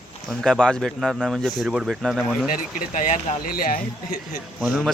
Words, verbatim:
पण काय बाज भेटणार नाही म्हणजे फेरीबोट भेटणार नाही म्हणून इकडे तयार झालेले आहेत म्हणून